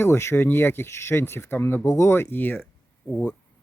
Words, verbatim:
що ніяких чеченців там не було, і у